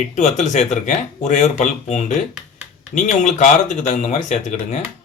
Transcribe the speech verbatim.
எட்டு வத்தல் சேர்த்துருக்கேன், ஒரே ஒரு பல் பூண்டு. நீங்கள் உங்களுக்கு காரத்துக்கு தகுந்த மாதிரி சேர்த்துக்கிடுங்க.